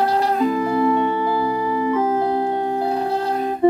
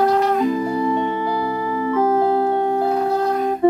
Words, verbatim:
(no speech)